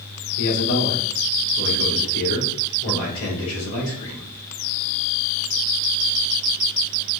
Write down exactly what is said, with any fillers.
He has a dollar. Will he go to the theater or buy ten dishes of ice cream?